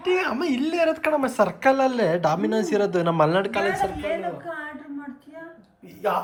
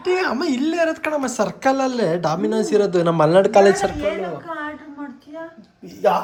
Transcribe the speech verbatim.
ಅಮ್ಮ ಇಲ್ಲೇ ಇರೋದು ಕಣಮ್ಮ, ಸರ್ಕಲ್ ಅಲ್ಲೇ ಡಾಮಿನೋಸ್ ಇರೋದು, ನಮ್ಮ ಮಲ್ನಾಡು ಕಾಲೇಜ್ ಸರ್ಕಲ್.